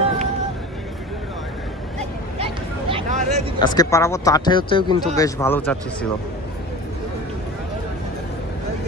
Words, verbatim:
আজকে পারাবত্য আঠারোতেও কিন্তু বেশ ভালো যাত্রী ছিল।